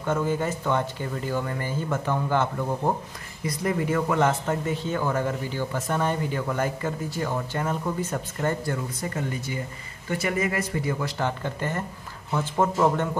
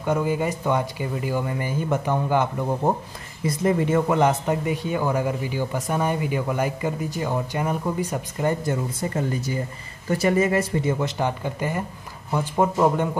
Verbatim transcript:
करोगे गाइस, तो आज के वीडियो में मैं ही बताऊंगा आप लोगों को, इसलिए वीडियो को लास्ट तक देखिए। और अगर वीडियो पसंद आए वीडियो को लाइक कर दीजिए और चैनल को भी सब्सक्राइब ज़रूर से कर लीजिए। तो चलिए गाइस वीडियो को स्टार्ट करते हैं। हॉटस्पॉट प्रॉब्लम को